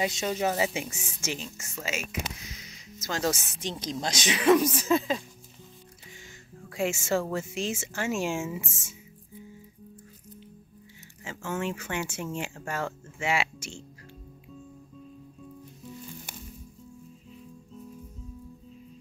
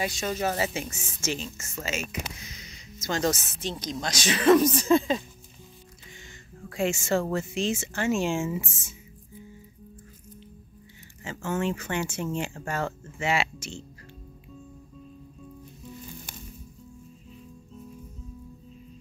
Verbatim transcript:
I showed y'all, that thing stinks. Like, it's one of those stinky mushrooms. Okay, so with these onions, I'm only planting it about that deep.